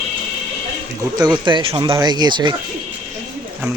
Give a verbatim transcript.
ঘুরতে ঘুরতে সন্ধ্যা হয়ে গিয়েছে।